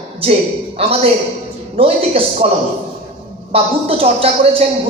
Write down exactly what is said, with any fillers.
যে আমাদের নৈতিক স্কলার বা বুদ্ধ চর্চা করেছেন।